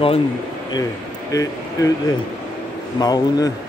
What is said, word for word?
Sådan øh, øh, øh, magne